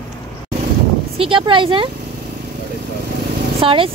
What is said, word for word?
इसकी क्या प्राइस है? साढ़े